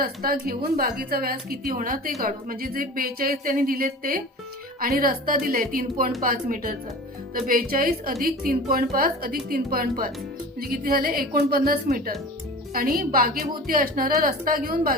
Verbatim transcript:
रस्ता घेऊन बाकीचा व्याज किती होणार ते काढू. म्हणजे जे बेचाळीस त्यांनी दिलेत ते आणि रस्ता दिलाय तीन पॉईंट पाच मीटरचा, तर बेचाळीस अधिक तीन पॉईंट पाच अधिक तीन पॉईंट पाच म्हणजे किती झाले एकोणपन्नास मीटर. आणि बागेभोवती असणारा रस्ता घेऊन